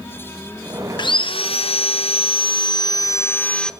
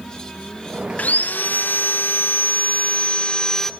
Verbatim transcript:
(no speech)